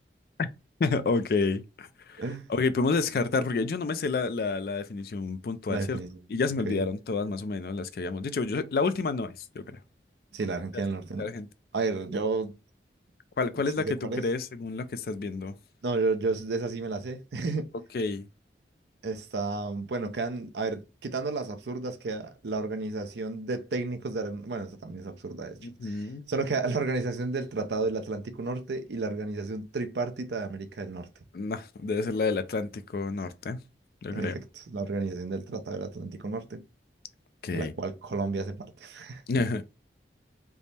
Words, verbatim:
Ok. Ok, podemos descartar, porque yo no me sé la, la, la definición La puntual, ¿cierto? definición. Y ya se me Ok. olvidaron todas más o menos las que habíamos dicho. Yo, la última no es, yo creo. Sí, la Argentina del Norte, La ¿no? gente. A ver, yo, ¿Cuál, cuál es si la te que tú parece. crees según lo que estás viendo? No, yo, yo de esa sí me la sé. Ok, Está, bueno, quedan, a ver, quitando las absurdas, queda la organización de técnicos de, la- bueno, eso también es absurda, de hecho. ujú, Solo queda la organización del Tratado del Atlántico Norte y la organización tripartita de América del Norte. no, debe ser la del Atlántico Norte, yo En creo. efecto, la organización del Tratado del Atlántico Norte, de la Ok. cual Colombia hace parte.